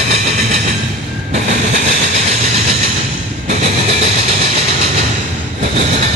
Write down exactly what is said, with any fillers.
(no speech)